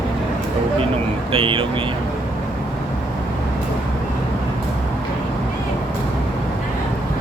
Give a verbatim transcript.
ดูพี่หนุ่มตีตรงนี้